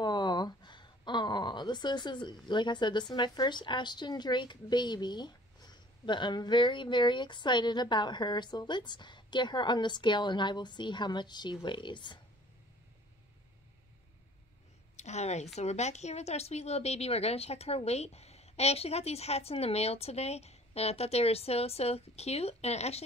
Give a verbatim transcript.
Oh, oh, this, this is, like I said, this is my first Ashton Drake baby, but I'm very, very excited about her. So let's get her on the scale and I will see how much she weighs. Alright, so we're back here with our sweet little baby. We're going to check her weight. I actually got these hats in the mail today, and I thought they were so, so cute, and I actually